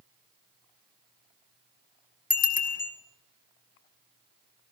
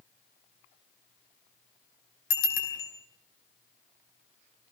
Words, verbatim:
(no speech)